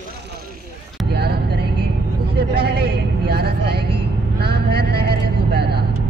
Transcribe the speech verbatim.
ज़ियारत करेंगे, उससे पहले ज़ियारत आएगी, नाम है नहर ज़ुबैदा।